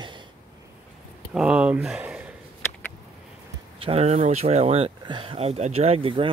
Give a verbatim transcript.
Um, trying to remember which way I went. I, I dragged the ground.